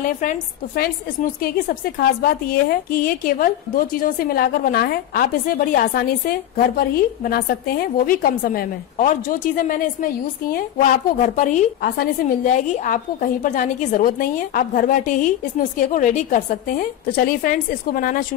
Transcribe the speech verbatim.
Friends तो friends इस नुस्खे की सबसे खास बात ये है कि ये केवल दो चीजों से मिलाकर बना है। आप इसे बड़ी आसानी से घर पर ही बना सकते हैं, वो भी कम समय में। और जो चीजें मैंने इसमें यूज की हैं वो आपको घर पर ही आसानी से मिल जाएगी। आपको कहीं पर जाने की जरूरत नहीं है, आप घर बैठे ही इस नुस्खे को रेडी कर सकते हैं। तो चलिए फ्रेंड्स इसको बनाना शुरू